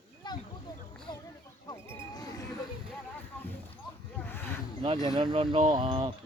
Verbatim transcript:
nó giờ nó nó nó